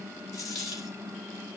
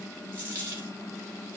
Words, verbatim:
(no speech)